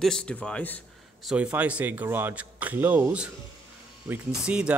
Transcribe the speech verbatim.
this device. So if I say garage close, we can see that